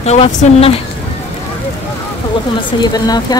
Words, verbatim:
طواف سنة. اللهم سيبا نافعا.